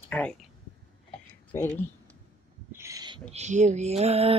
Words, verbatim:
All right, ready? Here we are.